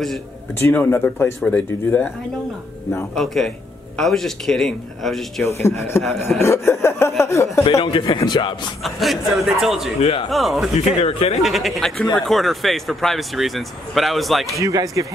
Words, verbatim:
But do you know another place where they do do that? I know not. No? Okay. I was just kidding. I was just joking. I, I, I, they don't give hand jobs. Is that what they told you? Yeah. Oh. Okay. You think they were kidding? I couldn't yeah. record her face for privacy reasons, but I was like, do you guys give